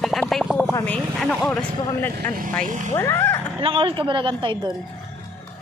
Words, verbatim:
Nag-antay po kami. Anong oras po kami nag-antay? Wala! Ilang oras ka ba nag-antay doon?